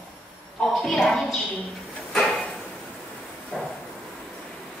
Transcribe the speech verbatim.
otwieranie drzwi.